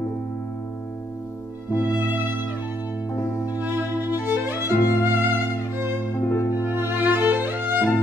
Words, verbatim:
(no speech)